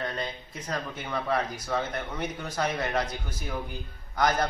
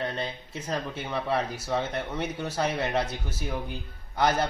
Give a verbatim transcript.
અને કિરસના બુટીકમાં આપका हार्दिक स्वागत है। उम्मीद करो सारी बहन राजी खुशी होगी। आज आप